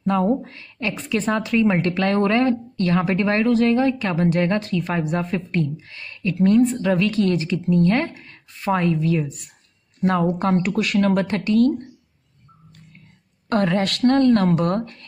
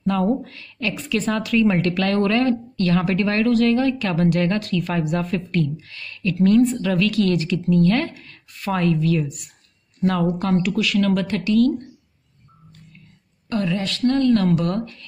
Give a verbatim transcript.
Now x के साथ three multiply हो रहा है, यहाँ पे डिवाइड हो जाएगा, क्या बन जाएगा, थ्री फाइव ज़ा फिफ्टीन। इट मीन्स रवि की एज कितनी है, five years. Now come to question number thirteen. A rational number